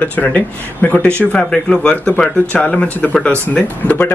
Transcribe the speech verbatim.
చూడండి మీకు tissue fabric లో వర్క్ తో పాటు చాలా మంచి దుపట్టా వస్తుంది. దుపట్టా